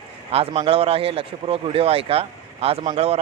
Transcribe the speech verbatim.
आज मंगळवार आहे, लक्षपूर्वक व्हिडिओ ऐका. आज मंगळवार